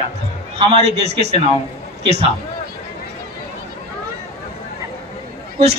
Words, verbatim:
हमारे देश के सेनाओं के सामने।